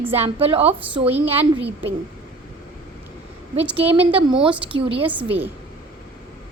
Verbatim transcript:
example of sowing and reaping, which came in the most curious way.